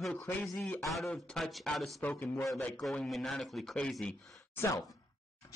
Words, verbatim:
her crazy, out of touch, out of spoken word, like going maniacally crazy self.